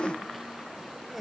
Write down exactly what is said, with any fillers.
(no speech)